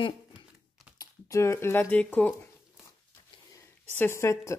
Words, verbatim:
de la déco, c'est faite